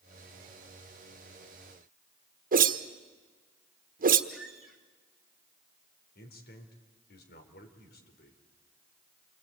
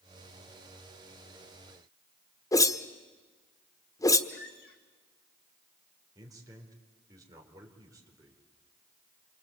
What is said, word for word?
Instinct is not what it used to be.